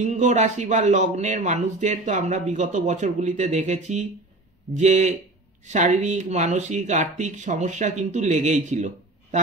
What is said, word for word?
সিংহ রাশি বা লগ্নের মানুষদের তো আমরা বিগত বছরগুলিতে দেখেছি যে শারীরিক, মানসিক, আর্থিক সমস্যা কিন্তু লেগেই ছিল।